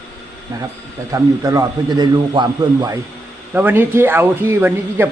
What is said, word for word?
นะครับแต่ทำอยู่ตลอดเพื่อจะได้รู้ความเคลื่อนไหวแล้ววันนี้ที่เอาที่วันนี้ที่จะ